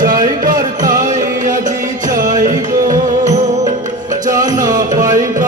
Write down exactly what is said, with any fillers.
চাইবার তাই আজি চাইব, জানা পাইবা